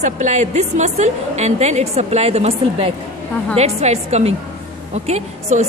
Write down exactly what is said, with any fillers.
supply this muscle and then it supply the muscle back. Uh-huh. That's why it's coming. Okay, so